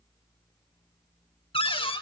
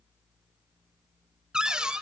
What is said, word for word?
(no speech)